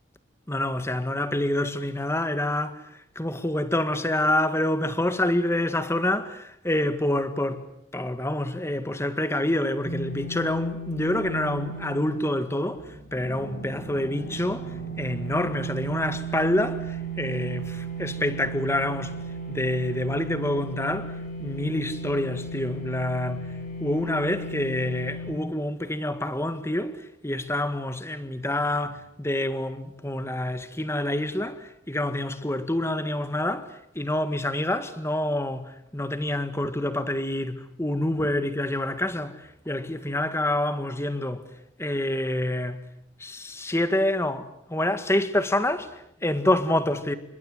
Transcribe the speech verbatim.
No, no, o sea, no era peligroso ni nada, era como juguetón, o sea, pero mejor salir de esa zona eh, por, por, por, vamos, eh, por ser precavido, ¿eh? Porque el bicho era un, yo creo que no era un adulto del todo, pero era un pedazo de bicho enorme, o sea, tenía una espalda eh, espectacular, vamos, de, de Bali te puedo contar mil historias, tío. La, hubo una vez que hubo como un pequeño apagón, tío, y estábamos en mitad de como la esquina de la isla y claro, no teníamos cobertura, no teníamos nada y no, mis amigas no, no tenían cobertura para pedir un Uber y que las llevara a casa y al, al final acabábamos yendo eh, siete, no, ¿cómo era? Seis personas en dos motos, tío.